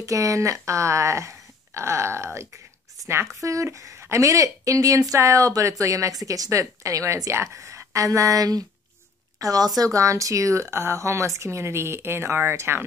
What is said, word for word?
chicken, uh, uh, like snack food. I made it Indian style, but it's like a Mexican, but anyways, yeah. And then I've also gone to a homeless community in our town.